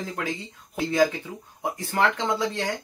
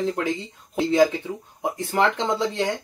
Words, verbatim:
करनी पड़ेगी डीवीआर के थ्रू। और स्मार्ट का मतलब यह है